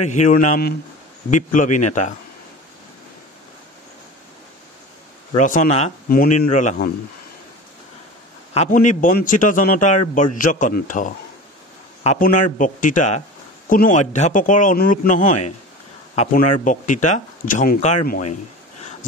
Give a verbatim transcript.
শিৰোনাম বিপ্লৱী নেতা। ৰচনা মুনীন্দ্ৰ লাহন। আপুনি বঞ্চিত জনতাৰ বৰ্জ্যকণ্ঠ। আপোনাৰ বক্তৃতা কোনো অধ্যাপকৰ অনুৰূপ নহয়। আপোনাৰ বক্তৃতা ঝংকাৰময়।